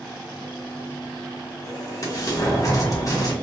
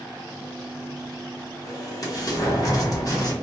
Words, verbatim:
(no speech)